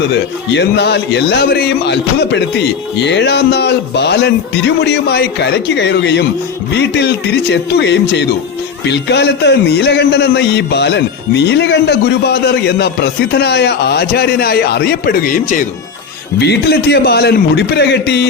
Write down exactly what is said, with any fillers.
എന്നാൽ എല്ലാവരെയും അത്ഭുതപ്പെടുത്തി ഏഴാം നാൾ ബാലൻ തിരുമുടിയുമായി കരയ്ക്ക് കയറുകയും വീട്ടിൽ തിരിച്ചെത്തുകയും ചെയ്തു. പിൽക്കാലത്ത് നീലകണ്ഠൻ എന്ന ഈ ബാലൻ നീലകണ്ഠ ഗുരുപാദർ എന്ന പ്രസിദ്ധനായ ആചാര്യനായി അറിയപ്പെടുകയും ചെയ്തു. വീട്ടിലെത്തിയ ബാലൻ മുടിപ്പിര കെട്ടി